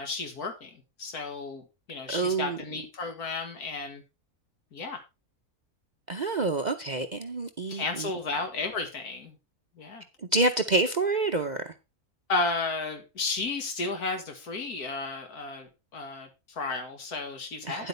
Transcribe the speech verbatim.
Uh, she's working, so, you know, she's got the Oh. NEAT program and yeah. Oh, okay, N-E-E. Cancels out everything. Yeah. Do you have to pay for it, or Uh, she still has the free, uh uh uh, trial, so she's happy.